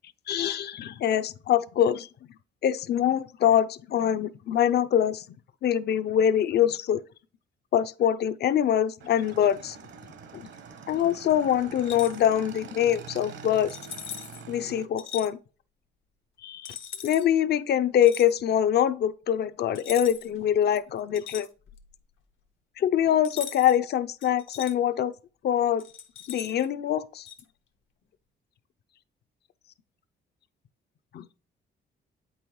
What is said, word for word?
Yes, of course. A small torch on binoculars will be very useful for spotting animals and birds. I also want to note down the names of birds we see for fun. Maybe we can take a small notebook to record everything we like on the trip. Should we also carry some snacks and water for the evening walks?